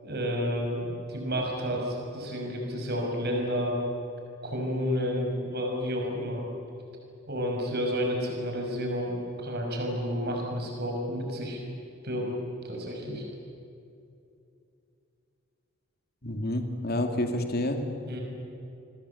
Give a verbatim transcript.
ähm, die Macht hat. Deswegen gibt es ja auch Länder, Kommunen, wa- wie auch immer. Und ja, so eine Zentralisierung kann halt schon so Machtmissbrauch mit sich birgen, tatsächlich. Mhm. Ja, okay, verstehe. Mhm.